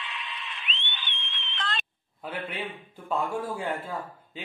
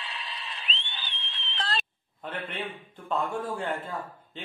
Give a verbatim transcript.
अरे प्रेम, तू पागल हो गया क्या?